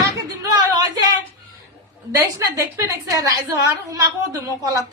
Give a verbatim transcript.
দিন ওই যে দেশ না দেখবেন রাইজ হওয়ার মাকেও দেবো কলার